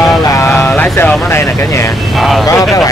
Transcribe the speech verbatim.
Là lái xe ôm ở đây nè cả nhà. À, có cái